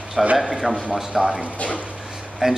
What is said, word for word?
So that becomes my starting point. And